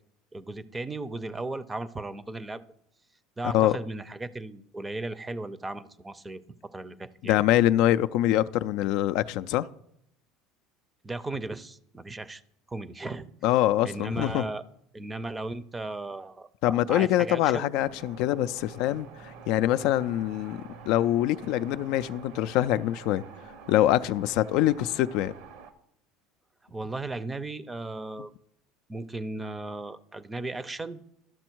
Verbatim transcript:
الجزء التاني، والجزء الاول اتعمل في رمضان اللي قبله. ده اعتقد اه، من الحاجات القليله الحلوه اللي اتعملت في مصر في الفتره اللي فاتت ده يعني. مايل ان هو يبقى كوميدي اكتر من الاكشن، صح؟ ده كوميدي بس مفيش اكشن، كوميدي. اه اصلا. انما انما لو انت طب ما تقولي عايز كده حاجه طبعا على اكشن، حاجة أكشن كده بس، فاهم؟ يعني مثلا لو ليك في الأجنبي ماشي، ممكن ترشح لي أجنبي شوية. لو أكشن بس هتقولي قصته يعني. والله الاجنبي آه، ممكن آه، اجنبي اكشن.